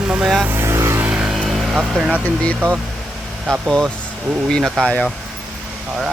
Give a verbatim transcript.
Mamaya after natin dito, tapos uuwi na tayo. Alright.